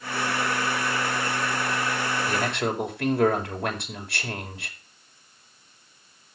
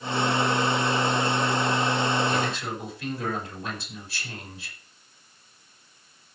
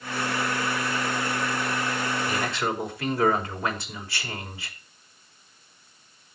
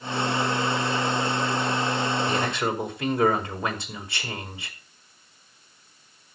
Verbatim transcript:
The inexorable finger underwent no change.